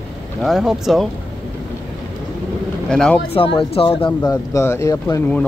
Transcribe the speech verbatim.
I hope so. And I hope somewhere tell them that the airplane won't